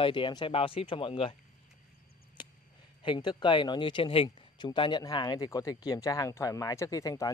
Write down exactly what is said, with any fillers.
Đây thì em sẽ bao ship cho mọi người. Hình thức cây nó như trên hình. Chúng ta nhận hàng ấy thì có thể kiểm tra hàng thoải mái trước khi thanh toán